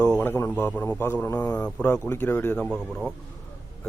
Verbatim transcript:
வணக்கம் நண்பா. இப்போ நம்ம பார்க்க போகிறோம்னா புறா குளிக்கிற வீடியோ தான் பார்க்க போகிறோம்.